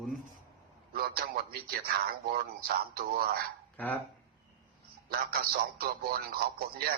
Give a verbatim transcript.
รวมทั้งหมดมีเจ็ดหางบนสามตัวครับแล้วก็สองตัวบนของผมแยก